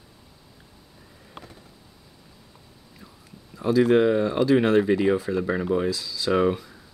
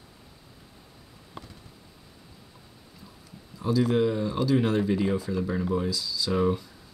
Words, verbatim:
I'll do the I'll do another video for the Burna Boys, so